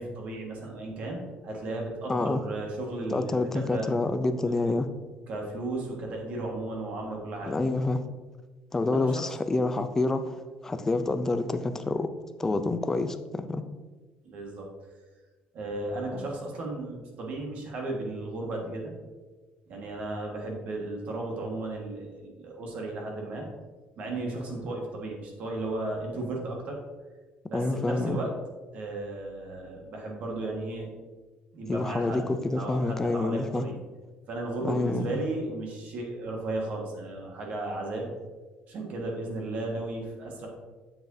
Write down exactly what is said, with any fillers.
طبيعي مثلا أو أيا كان، هتلاقيها اه اه بتقدر شغل تقدر الدكاترة الدكاترة جدا يعني اه. كفلوس وكتقدير عموما وعاملة كل حاجة. أيوة فاهم. لو دولة فأنا بس شايف فقيرة حقيرة هتلاقيها بتقدر الدكاترة وبتطوضهم كويس وبتاع فاهم؟ بالظبط. آه، أنا كشخص أصلا في الطبيعي مش حابب الغربة قد كده. يعني أنا بحب الترابط عموما ال- الأسري إلى حد ما، مع إني شخص انطوائي في الطبيعي، مش انطوائي اللي هو انتروفيرت أكتر. بس أيوة في نفس فاهم اه. الوقت آه، بحب برضو يعني إيه، يبقى يبقوا معايا حواليك حد، وكده اه فاهمك، حد أيوة حواليا أيوة في فاهم. الطريق. فانا الغربه بالنسبه أيوة لي مش شيء رفاهيه خالص، انا حاجه عذاب. عشان كده باذن الله ناوي في اسرع